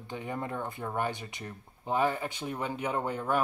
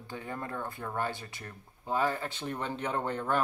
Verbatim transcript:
diameter of your riser tube. Well, I actually went the other way around.